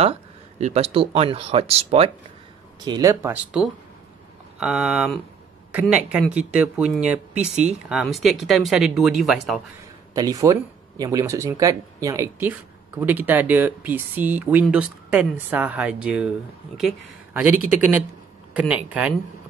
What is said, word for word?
lepas tu on hotspot. Okay, lepas tu um, connectkan kita punya P C. uh, Mesti kita mesti ada dua device tau. Telefon yang boleh masuk SIM card yang aktif. Kemudian kita ada P C Windows ten sahaja. Okay, uh, jadi kita kena connectkan